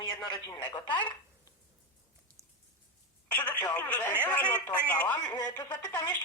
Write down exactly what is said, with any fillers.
jednorodzinnego, tak? Przede wszystkim rozumiem, że jest pani... To zapytam jeszcze